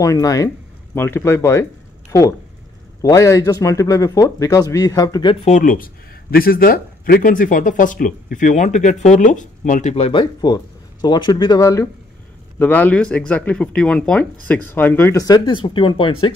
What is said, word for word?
point nine multiplied by four. Why I just multiply by four? Because we have to get four loops. This is the frequency for the first loop. If you want to get four loops, multiply by four. So what should be the value? The value is exactly fifty-one point six. I am going to set this fifty-one point six